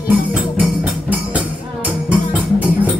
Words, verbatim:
Thank you.